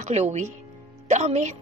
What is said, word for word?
Chloe, damit